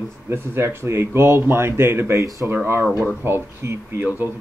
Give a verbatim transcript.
This is actually a gold mine database, so there are what are called key fields. Those